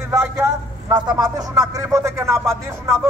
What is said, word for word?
Να σταματήσουν να κρύβονται και να απαντήσουν να δώσουν